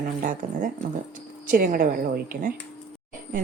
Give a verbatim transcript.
ഉണ്ടാക്കുന്നത്. നമുക്ക് ഇച്ചിരി കൂടെ വെള്ളം ഒഴിക്കണേ.